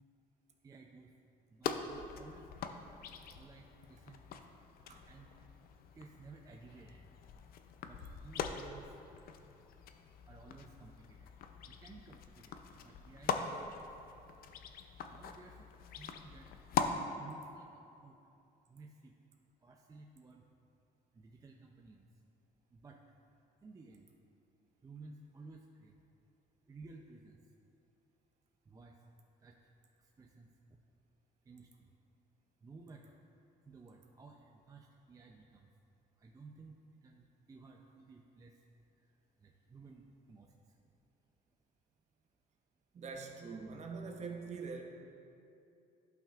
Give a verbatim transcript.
Yeah, it was not like this, and it's never aggregated. But these things are always complicated. It can be complicated, but the idea now there's a thing that messy, partially toward digital companies. But in the end, humans always crave real presence, voice, touch, expressions, chemistry. No matter in the world how advanced A I becomes, I don't think it can ever fully replace like human emotions. That's true. Another effect we re-